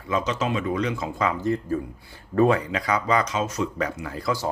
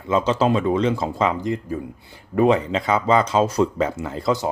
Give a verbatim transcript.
เราก็ต้องมาดูเรื่องของความยืดหยุ่นด้วยนะครับว่าเขาฝึกแบบไหนเขาสอน